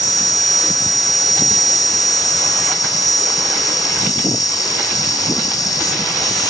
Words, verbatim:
(no speech)